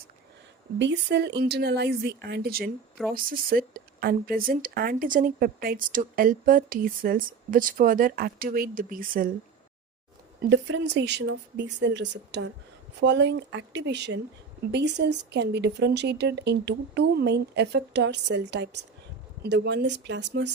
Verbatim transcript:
B cell internalize the antigen, process it, and present antigenic peptides to helper T cells, which further activate the B cell. Differentiation of B cell receptor. Following activation, B cells can be differentiated into two main effector cell types. The one is plasma